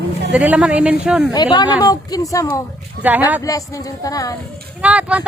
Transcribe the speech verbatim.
Dali laman i-mention. Eh, paano mo kinsa mo? God bless ninyo tanan.